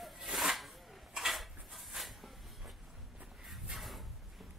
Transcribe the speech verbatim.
(no speech)